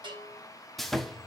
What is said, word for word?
(no speech)